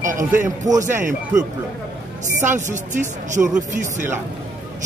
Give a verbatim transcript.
On veut imposer à un peuple sans justice, je refuse cela.